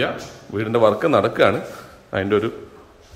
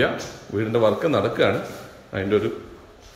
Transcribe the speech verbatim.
വീടിൻ്റെ വർക്ക് നടക്കുകയാണ്. അതിൻ്റെ ഒരു